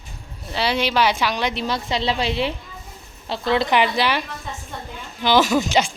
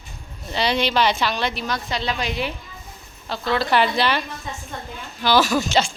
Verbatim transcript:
हे बा चांगला दिमाग चालला पाहिजे. अक्रोड खात जा. हो जास्त